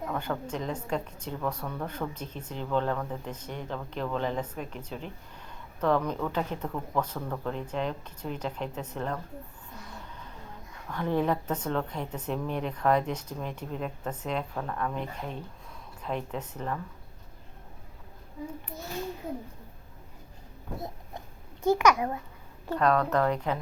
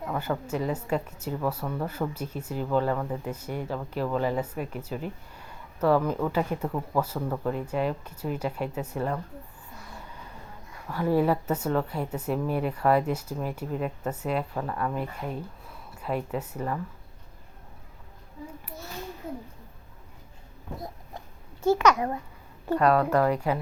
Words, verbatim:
আমার সবচেয়ে লেসকা খিচুড়ি পছন্দ, সবজি খিচুড়ি বলে আমাদের দেশে, আবার কেউ বলে লেসকা খিচুড়ি। তো আমি ওটা খেতে খুব পছন্দ করি। যাই হোক, খিচুড়িটা খাইতেছিলাম, ভালোই লাগতেছিল খাইতেছি। মেয়েরে খাওয়াই দেশটি মেয়ে টিভি দেখতেছে, এখন আমি খাই খাইতেছিলাম। খাওয়া দাওয়া এখানে